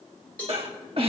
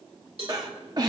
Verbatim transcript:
(no speech)